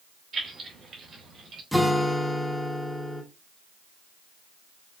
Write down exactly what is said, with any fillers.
(no speech)